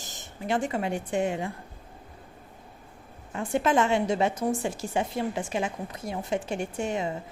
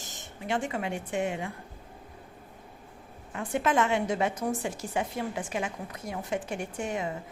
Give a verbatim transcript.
Regardez comme elle était, elle. Alors, c'est pas la reine de bâton, celle qui s'affirme, parce qu'elle a compris en fait qu'elle était euh,